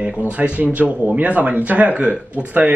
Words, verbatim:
この最新情報を皆様にいち早くお伝え